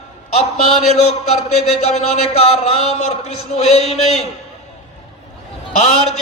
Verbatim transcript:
अपमान ये लोग करते थे जब इन्होंने कहा राम और कृष्ण हुए ही नहीं। आर